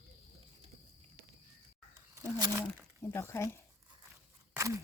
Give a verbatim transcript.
นะคะเห็นดอกไข่